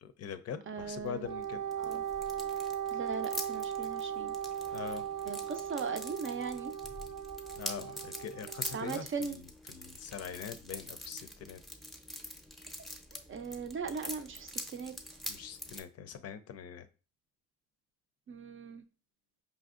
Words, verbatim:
ايه ده بجد؟ بحسبه اقدم من كده. آه لا لا كان عشرين عشرين. اه القصة قديمة يعني، اه ك- القصة اتعملت تقريبا في فيلم. في السبعينات باين او في الستينات. آه لا لا لا مش في الستينات. مش الستينات، سبعينات تمانينات. مم.